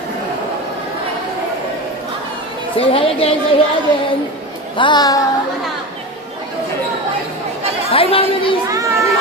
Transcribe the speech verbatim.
Say hi again, say hi again. Hi. Hi, Mami.